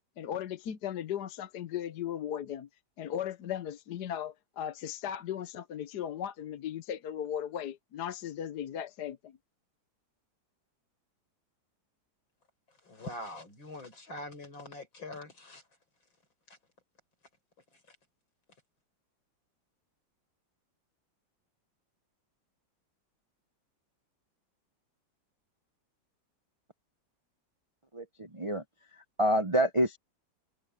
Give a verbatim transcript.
In order to keep them to doing something good, you reward them. In order for them to, you know, uh, to stop doing something that you don't want them to do, you take the reward away. Narcissist does the exact same thing. Wow. You want to chime in on that, Karen? I'll let you hear. Uh, that is